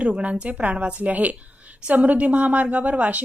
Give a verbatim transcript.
रुग्णांचे प्राण वाचले आहे. समृद्धी महामार्गावर वाशिम